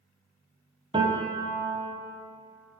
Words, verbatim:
(no speech)